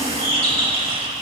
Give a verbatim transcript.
(no speech)